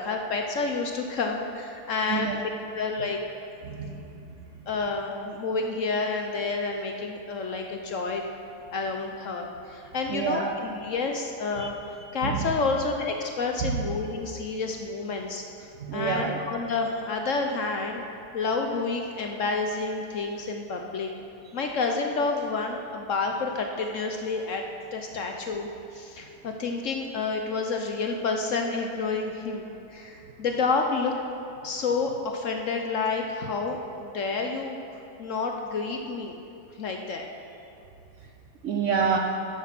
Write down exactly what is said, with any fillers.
Her pets are used to come and like they're like uh, moving here and there and making uh, like a joy around her. And you know, yes, uh, cats are also the experts in moving serious movements. And on the other hand, love doing embarrassing things in public. My cousin dog one barked continuously at the statue, uh, thinking uh, it was a real person ignoring him. The dog looked so offended, like, how dare you not greet me like that? Yeah.